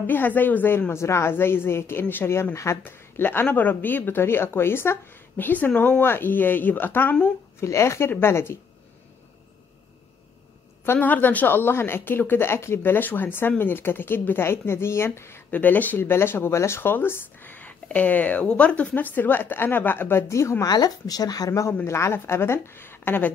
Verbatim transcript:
بربيها زيه زي المزرعه، زي زي كأني شارياه من حد. لا انا بربيه بطريقه كويسه بحيث ان هو يبقى طعمه في الاخر بلدي. فالنهارده ان شاء الله هنأكله كده اكل ببلاش، وهنسمن الكتاكيت بتاعتنا دي ببلاش، البلاش ابو بلاش خالص. آه وبرده في نفس الوقت انا بديهم علف، مش انا حرمهم من العلف ابدا، انا